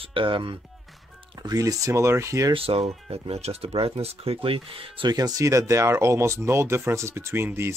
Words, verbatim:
um, really similar here. So let me adjust the brightness quickly. So you can see that there are almost no differences between these